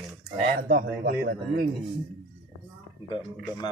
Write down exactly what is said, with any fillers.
lén doh lén untuk untuk